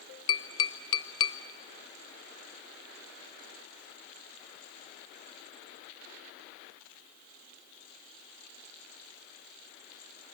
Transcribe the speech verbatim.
(no speech)